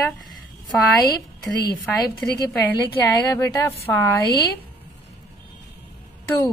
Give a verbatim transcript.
Five three, five three के पहले क्या आएगा बेटा? Five to.